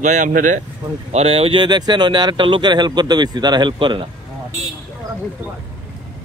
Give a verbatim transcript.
ভাই আপনারে আরে ওই যে দেখছেন ওই আরেকটা লোকের হেল্প করতে কইছি তারা হেল্প করে না।